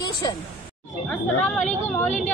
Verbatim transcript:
Assalamu alaikum, all India